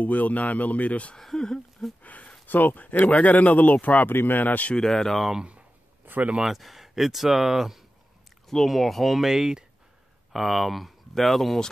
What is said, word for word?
Will nine millimeters. So anyway, I got another little property, man. I shoot at um, a friend of mine. It's uh, a little more homemade. Um, the other one was